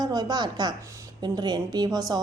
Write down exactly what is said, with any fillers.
ห้าร้อยบาทค่ะเป็นเหรียญปีพศ